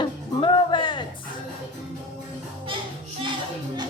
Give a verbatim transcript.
Move it!